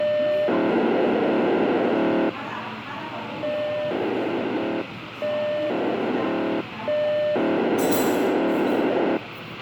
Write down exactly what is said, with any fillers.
(no speech)